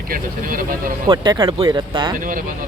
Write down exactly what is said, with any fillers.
ಹೊಟ್ಟೆ ಕಡುಬು ಇರುತ್ತಾ?